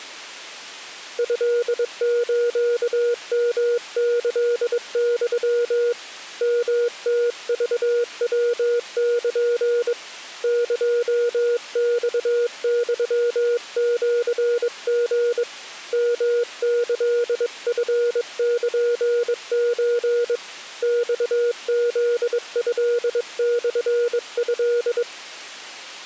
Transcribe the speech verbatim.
(no speech)